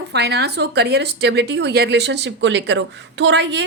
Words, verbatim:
finance हो, career stability हो या रिलेशनशिप को लेकर हो, थोड़ा ये